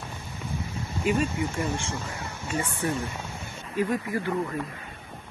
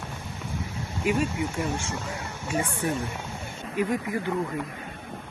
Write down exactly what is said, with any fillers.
І вип'ю келишок для сили, і вип'ю другий,